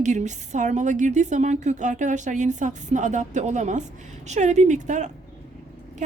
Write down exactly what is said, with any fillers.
girmiş. Sarmala girdiği zaman kök arkadaşlar yeni saksısına adapte olamaz. Şöyle bir miktar